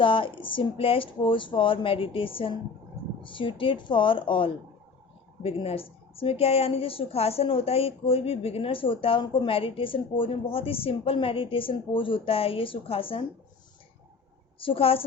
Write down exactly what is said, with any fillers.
the simplest pose for meditation, suited for all beginners. इसमें क्या है, यानी जो सुखासन होता है ये कोई भी बिगिनर्स होता है उनको मेडिटेशन पोज में, बहुत ही सिंपल मेडिटेशन पोज होता है ये सुखासन। सुखासन